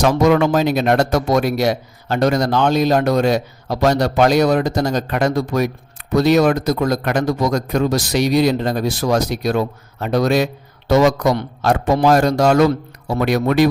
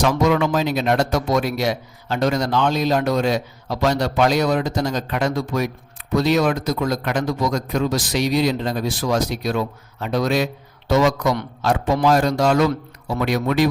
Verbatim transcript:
சம்பூரணமாக நீங்கள் நடத்த போகிறீங்க ஆண்டவர். இந்த நாளில் ஆண்டவர் அப்பா இந்த பழைய வருடத்தை நாங்கள் கடந்து போய் புதிய வருடத்துக்குள்ளே கடந்து போக கிருபை செய்வீர் என்று நாங்கள் விசுவாசிக்கிறோம் ஆண்டவரே. துவக்கம் அற்பமாக இருந்தாலும் உம்முடைய முடிவு